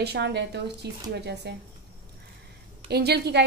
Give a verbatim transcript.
परेशान रहते हो इस चीज़ की वजह से। एंजल की